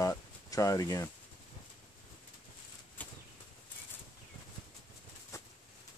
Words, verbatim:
Try it again.